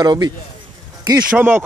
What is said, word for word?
Robi. Kis samak